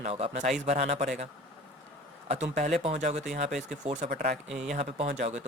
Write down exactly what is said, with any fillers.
होगा, अपना साइज़ बढ़ाना पड़ेगा। अब तुम पहले पहुंच जाओगे तो यहाँ पे इसके फोर्स ऑफ अट्रैक्ट यहाँ पे पहुंच जाओगे तो